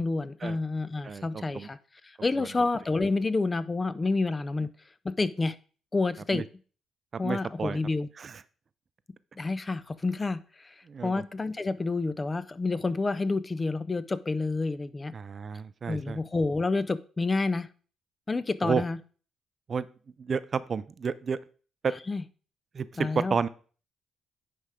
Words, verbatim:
ด่วน เออ อา ๆ ๆ เข้าใจๆ ๆ ๆ ค่ะ เฮ้ย เราชอบ แต่ว่าเรายังไม่ได้ดูนะ เพราะว่าไม่มีเวลาเนาะ มัน มันติดไง กลัวครับ จะติด ไม่ คเรพัรบ าะไวม่า โอ้โฮ รสปอยล์ีครับ วิว ได้ค่ะ ขอบคุณค่ะ เพรครัาบะว่าผม ก็ตั้งใจจะไปดูอยู่ แต่ว่า ค มีแต่คนพูดว่า "ให้ดูทีเดียว รอบเดียวจบไปเลย" อะไรอย่างเงี้ย อา ใเออ ช่ โอ้ๆ โฮ รอบเดียวจบไม่ง่ายนะ มันมีกี่โอต้อนโฮ นะคะ? โอ้โฮ เยอะครับผม เยอะ ๆ เป็ด ใช่ สิบ สิบ กวตาย่าแล้ว ตอน